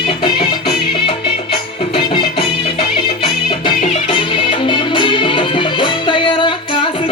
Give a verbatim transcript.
(no speech)